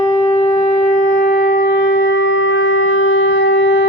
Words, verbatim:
(no speech)